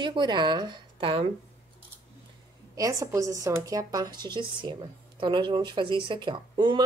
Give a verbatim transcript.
segurar, tá? Essa posição aqui é a parte de cima. Então, nós vamos fazer isso aqui, ó. Uma,